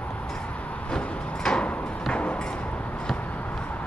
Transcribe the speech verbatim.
(no speech)